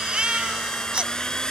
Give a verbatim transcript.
(no speech)